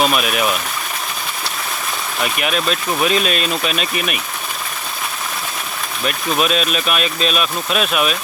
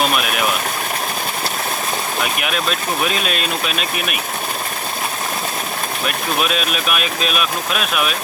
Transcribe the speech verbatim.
અમારે રહેવા આ ક્યારે બટકું ભરી લે એનું કંઈ નક્કી નહીં. બટકું ભરે એટલે કાં એક બે લાખનું ખર્ચ આવે.